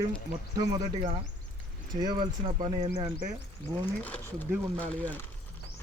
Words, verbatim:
మొట్టమొదటిగా చేయవలసిన పని ఏంటి అంటే భూమి శుద్ధిగా ఉండాలి అని.